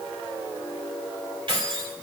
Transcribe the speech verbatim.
(no speech)